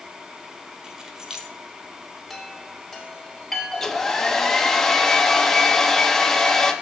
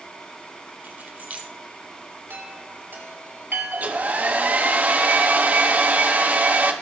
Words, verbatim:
(no speech)